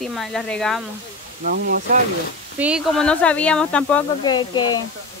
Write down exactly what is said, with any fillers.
la regamos. ¿No es un sabio? Sí, como no sabíamos tampoco que... que...